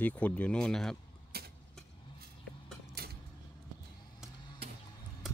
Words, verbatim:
ที่ขุดอยู่นู่นนะครับ